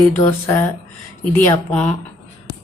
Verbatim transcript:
dosa, idiyappam,